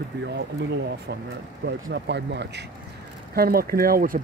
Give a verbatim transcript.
Could be all, a little off on that, but not by much. Panama Canal was a